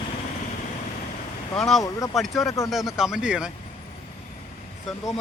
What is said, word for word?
കാണാവോ? ഇവിടെ പഠിച്ചവരൊക്കെ ഉണ്ട്, ഒന്ന് കമൻറ്റ് ചെയ്യണേ. Cent Thomas